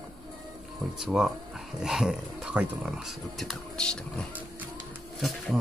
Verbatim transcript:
こいつは、えー、高いと思います。売ってたとしてもね。じゃあここも